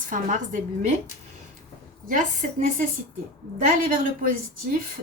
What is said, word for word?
fin mars, début mai, il y a cette nécessité d'aller vers le positif,